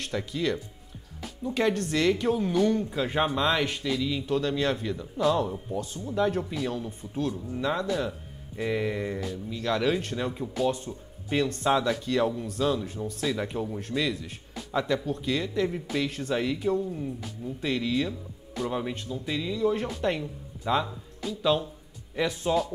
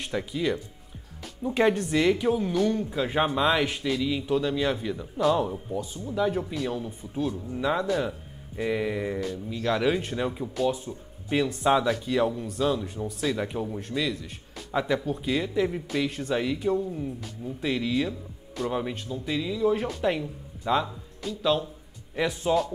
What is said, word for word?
está aqui, não quer dizer que eu nunca, jamais teria em toda a minha vida. Não, eu posso mudar de opinião no futuro. Nada é, me garante, né, o que eu posso pensar daqui a alguns anos, não sei, daqui a alguns meses. Até porque teve peixes aí que eu não teria, provavelmente não teria, e hoje eu tenho, tá? Então, é só